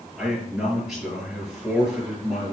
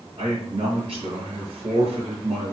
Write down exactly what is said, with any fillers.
I acknowledge that I have forfeited my